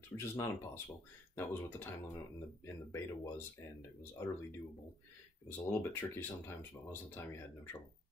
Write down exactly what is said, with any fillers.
which is not impossible. That was what the time limit in the in the beta was, and it was utterly doable. It was a little bit tricky sometimes, but most of the time you had no trouble.